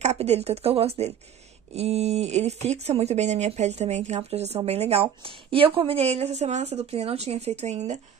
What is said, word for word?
cap dele, tanto que eu gosto dele. E ele fixa muito bem na minha pele também, tem uma projeção bem legal. E eu combinei ele essa semana, essa duplinha não tinha feito ainda.